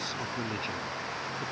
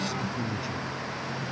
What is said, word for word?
Sacrilege